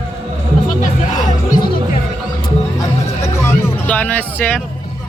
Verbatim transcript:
তো আনো এসছে